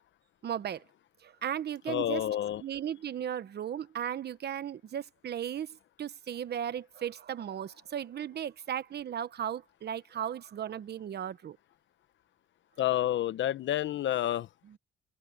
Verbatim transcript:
Mobile. And you can just Oh, screen it in your room, and you can just place to see where it fits the most, so it will be exactly like how like how it's gonna be in your room. oh, that then uh,